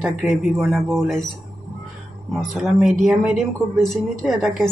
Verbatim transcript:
এটা গ্রেভি বনাব ওলাইছো মছলা মিডিয়াম মিডিয়াম খুব বেছি নিতে এটা